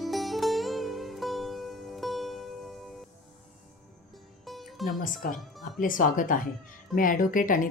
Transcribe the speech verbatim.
नमस्कार, आपले स्वागत आहे. मी ॲडव्होकेट आणि